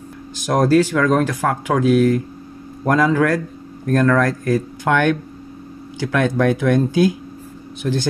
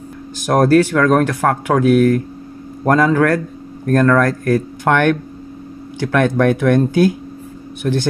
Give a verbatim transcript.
So this we are going to factor the one hundred. We're gonna write it five multiplied by twenty. So this